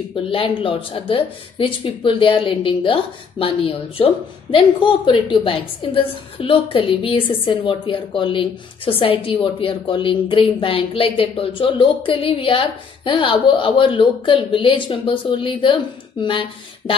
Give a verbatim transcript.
people, landlords are the rich people, they are lending the money also. Then cooperative banks in the locally, V S S N what we are calling, society what we are calling, grain bank, like that also. Locally we are, uh, our, our local village members only the